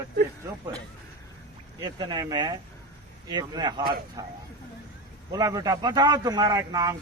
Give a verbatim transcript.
बच्चे चुप रहे। इतने में एक ने हाथ उठाया, बोला बेटा बताओ तुम्हारा नाम